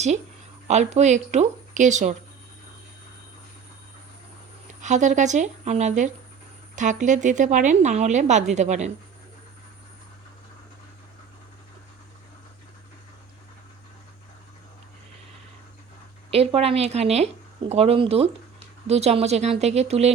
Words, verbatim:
অল্প একটু কেশর। হাতের কাছে আপনাদের থাকলে দিতে পারেন, না হলে বাদ দিতে পারেন। এরপর আমি এখানে গরম দুধ দু চামচ এখান থেকে তুলে